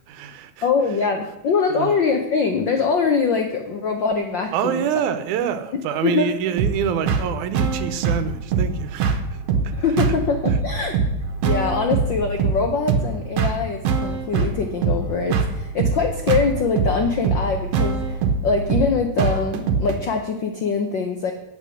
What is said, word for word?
Oh, yeah. No, that's Yeah. already a thing. There's already, like, robotic Oh, vacuums out yeah, yeah, but, I mean, y y there. you know, like, "Oh, I need a cheese sandwich, thank you." Yeah, honestly, like, robots and A I is completely taking over. It's it's quite scary to, like, the untrained eye because, like, even with, um, like, ChatGPT and things, like